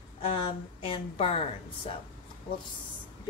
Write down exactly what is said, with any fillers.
um, and burn. So we'll